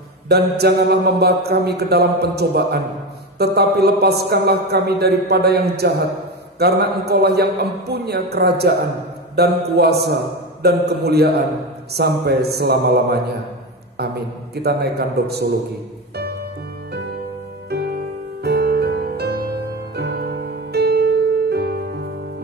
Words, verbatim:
Dan janganlah membawa kami ke dalam pencobaan, tetapi lepaskanlah kami daripada yang jahat, karena Engkaulah yang empunya kerajaan dan kuasa dan kemuliaan sampai selama-lamanya. Amin. Kita naikkan doksologi.